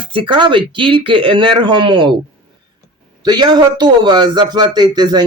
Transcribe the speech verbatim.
цікавить тільки енергомол, то я готова заплатити за